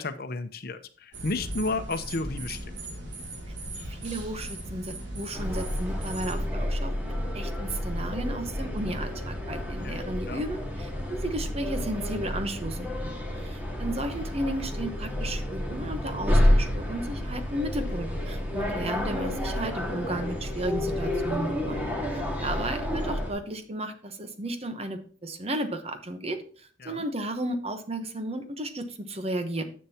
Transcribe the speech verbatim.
orientiert, nicht nur aus Theorie besteht. Viele Hochschulsetzen setzen mittlerweile auf Workshops mit echten Szenarien aus dem Uni-Alltag, bei den Lehrenden Ja. üben, wie sie Gespräche sensibel anstoßen können. In solchen Trainings stehen praktisch Übungen und der Austausch über Unsicherheit im Mittelpunkt und Lernende mehr Sicherheit im Umgang mit schwierigen Situationen bekommen. Dabei wird auch deutlich gemacht, dass es nicht um eine professionelle Beratung geht, Ja. sondern darum, aufmerksam und unterstützend zu reagieren.